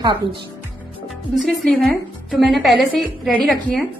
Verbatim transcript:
Half inch. दूसरी sleeve है जो मैंने पहले से ही रेडी रखी है,